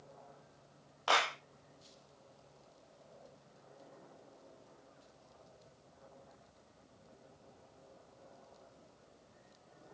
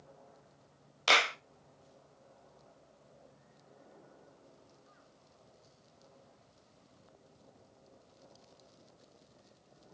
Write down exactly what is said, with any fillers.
(no speech)